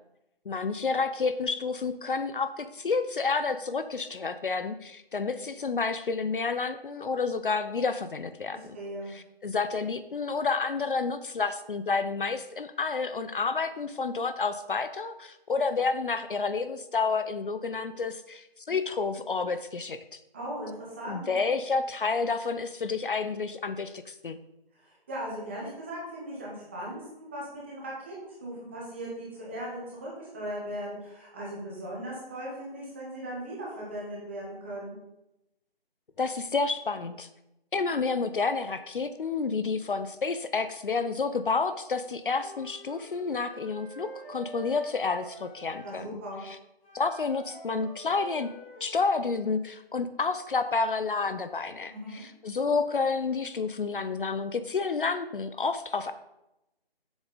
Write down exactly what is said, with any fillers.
Manche Raketenstufen können auch gezielt zur Erde zurückgesteuert werden, damit sie zum Beispiel im Meer landen oder sogar wiederverwendet werden. Verstehe. Satelliten oder andere Nutzlasten bleiben meist im All und arbeiten von dort aus weiter oder werden nach ihrer Lebensdauer in sogenanntes Friedhof-Orbits geschickt. Oh, interessant. Welcher Teil davon ist für dich eigentlich am wichtigsten? Ja, also ehrlich gesagt finde ich am spannendsten, was mit den Raketenstufen passiert, die zur Erde zurückgesteuert werden. Also besonders toll finde ich es, wenn sie dann wiederverwendet werden können. Das ist sehr spannend. Immer mehr moderne Raketen wie die von SpaceX werden so gebaut, dass die ersten Stufen nach ihrem Flug kontrolliert zur Erde zurückkehren Ja, können. super. Dafür nutzt man kleine Steuerdüsen und ausklappbare Ladebeine. Mhm. So können die Stufen langsam und gezielt landen, oft auf